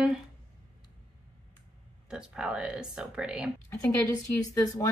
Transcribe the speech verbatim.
This palette is so pretty. I think I just used this one